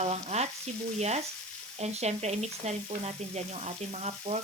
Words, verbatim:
bawang at sibuyas. And syempre, i-mix na rin po natin dyan yung ating mga pork